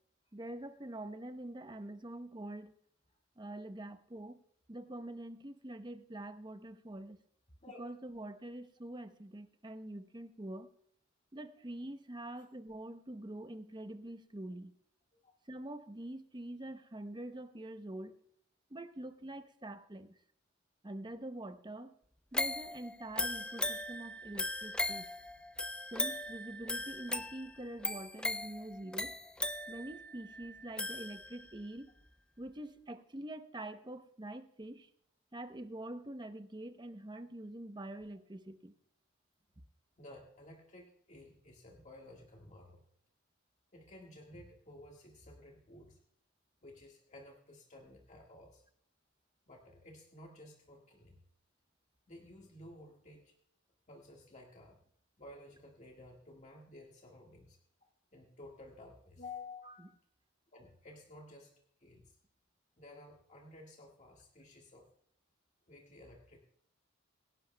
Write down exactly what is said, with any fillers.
There is a phenomenon in the Amazon called uh, Lagapo, the permanently flooded black water forest. Because the water is so acidic and nutrient poor, the trees have evolved to grow incredibly slowly. Some of these trees are hundreds of years old but look like saplings. Under the water, there's an entire ecosystem of electric fish. Since visibility in the tea colored water is near zero, many species like the electric eel, which is actually a type of knife fish, have evolved to navigate and hunt using bioelectricity. The electric eel is a biological marvel. It can generate over six hundred volts, which is enough to stun a horse. But it's not just for killing. They use low voltage pulses like a biological radar to map their surroundings in total darkness. And it's not just eels. There are hundreds of uh, species of weakly electric